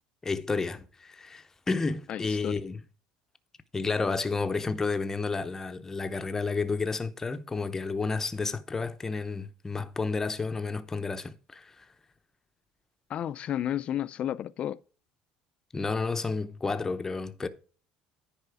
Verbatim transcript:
e historia. Ah, historia. Y, y claro, así como por ejemplo, dependiendo la, la, la carrera a la que tú quieras entrar, como que algunas de esas pruebas tienen más ponderación o menos ponderación. Ah, o sea, no es una sola para todo. No, no, no, son cuatro, creo.